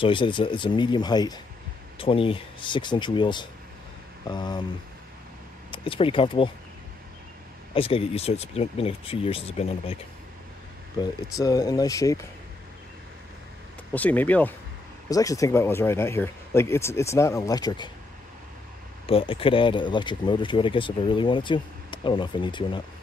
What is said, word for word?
So he said it's a, it's a medium height, twenty-six inch wheels. Um, it's pretty comfortable. I just gotta get used to it. It's been a few years since I've been on a bike, but it's uh, in nice shape. We'll see. Maybe I'll. I was actually thinking about what I was riding out here. Like it's it's not electric, but I could add an electric motor to it, I guess, if I really wanted to. I don't know if I need to or not.